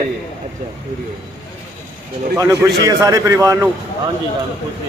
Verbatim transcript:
अच्छा ਤੁਹਾਨੂੰ ਖੁਸ਼ੀ ਹੈ ਸਾਰੇ ਪਰਿਵਾਰ ਨੂੰ? ਹਾਂਜੀ ਸਾਨੂੰ ਖੁਸ਼ੀ